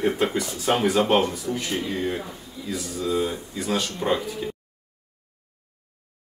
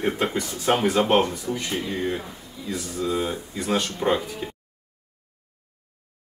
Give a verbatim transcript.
Это такой самый забавный случай из, из нашей практики.